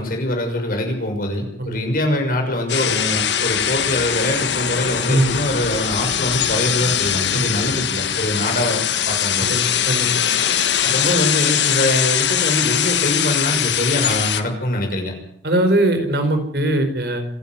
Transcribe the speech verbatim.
சரி வராதுன்னு சொல்லி விலகி போம்போது, ஒரு இந்தியா மாரி நாட்ல வந்து ஒரு ஒரு போட்டி அதாவது விளையாட்டு பூங்காவே வந்து இன்னொரு ஆட்கள் வந்து குறையவே தான் செய்வாங்க. இது நடந்துச்சு ஒரு நாடா பார்க்கும்போது. அப்பம்போது வந்து இந்த விஷயத்த வந்து எங்க சரி பண்ணா இது சரியா ந நடக்கும்னு நெனைக்கிறீங்க? அதாவது நமக்கு அ